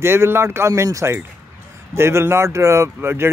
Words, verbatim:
They will not come inside. They will not. Uh,